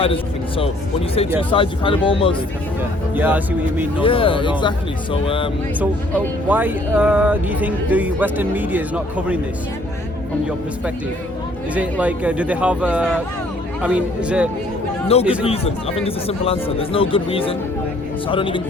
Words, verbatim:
So when you say two yeah. sides, you kind of almost yeah, yeah I see what you mean. No, yeah, no, no, no. exactly. So um, so uh, why uh, do you think the Western media is not covering this from your perspective? Is it like uh, do they have a? I mean, is it no good reason? I think it's a simple answer. There's no good reason. So I don't even